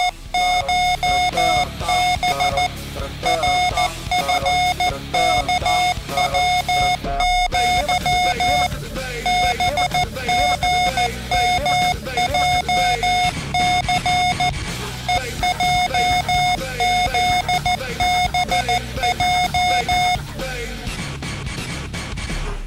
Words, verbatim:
(no speech)